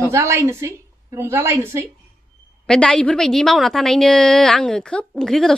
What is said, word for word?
रंजालायनोसै रंजालायनोसै बे दा इफोरबायदि मावना थानायनो आङो खोब ओंख्रि गोथाव